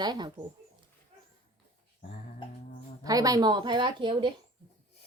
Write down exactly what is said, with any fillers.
ได้หาผู้ไผใบหมอไผว่าเขียวเด้